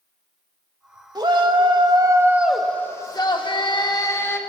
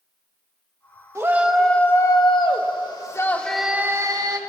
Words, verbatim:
Woo!